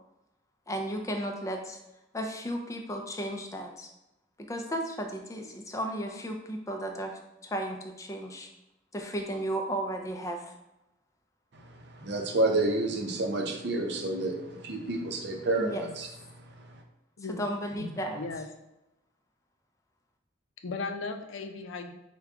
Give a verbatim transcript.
And you cannot let a few people change that. Because that's what it is. It's only a few people that are trying to change the freedom you already have. That's why they're using so much fear, so that a few people stay paralyzed. Yes. So don't believe that. Yes. But I love, Avi, how you